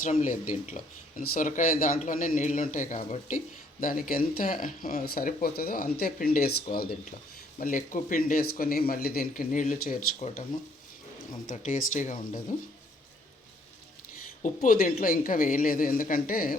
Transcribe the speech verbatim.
అవసరం లేదు దీంట్లో. సొరకాయ దాంట్లోనే నీళ్ళు ఉంటాయి కాబట్టి దానికి ఎంత సరిపోతుందో అంతే పిండి వేసుకోవాలి దీంట్లో. మళ్ళీ ఎక్కువ పిండి వేసుకొని మళ్ళీ దీనికి నీళ్లు చేర్చుకోవటము అంత టేస్టీగా ఉండదు. ఉప్పు దీంట్లో ఇంకా వేయలేదు, ఎందుకంటే